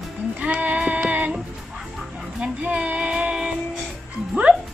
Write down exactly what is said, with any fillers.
แทนแทนแทน